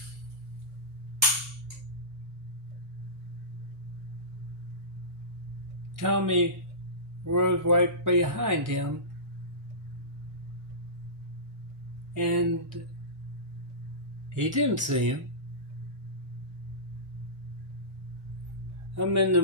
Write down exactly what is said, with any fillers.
Tommy rode right behind him, and he didn't see him. I'm in the